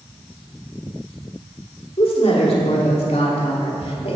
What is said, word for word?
Newsletters are where it's got covered. They